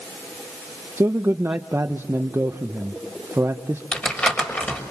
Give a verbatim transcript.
So the good knight bade his men go from him, for at this